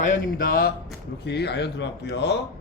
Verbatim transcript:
아연입니다. 이렇게 아연 들어갔고요.